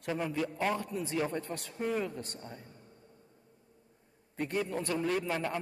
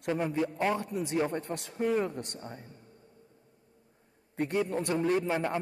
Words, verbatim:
sondern wir ordnen sie auf etwas Höheres ein. Wir geben unserem Leben eine